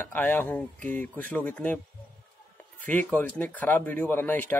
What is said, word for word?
आया हूँ कि कुछ लोग इतने फेक और इतने ख़राब वीडियो बनाना स्टार्ट